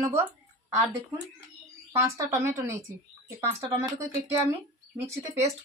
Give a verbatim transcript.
নেব। আর দেখুন পাঁচটা টমেটো নিয়েছি, এই পাঁচটা টমেটোকে কেটে আমি মিক্সিতে পেস্ট